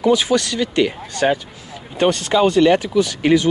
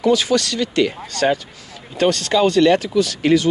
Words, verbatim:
como se fosse C V T, certo? Então esses carros elétricos, eles